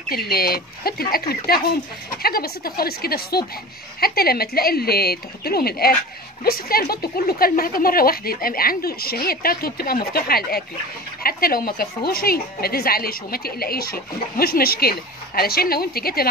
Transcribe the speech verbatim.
حط الاكل بتاعهم حاجه بسيطه خالص كده الصبح، حتى لما تلاقي تحط لهم الاكل بص تلاقي البط كله كل معاك مره واحده، يبقى عنده الشهيه بتاعته بتبقى مفتوحه على الاكل. حتى لو ما كفهوش ما تزعليش وما تقلقيش، مش مشكله، علشان لو انت جيتي